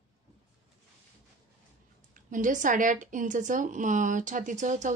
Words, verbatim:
म्हणजे साडेआठ इंचचं छातीचं चौ